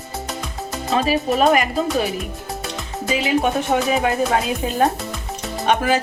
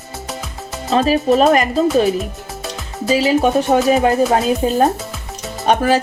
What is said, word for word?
আমাদের পোলাও একদম তৈরি। দেখলেন কত সহজে বাড়িতে বানিয়ে ফেললাম। আপনারা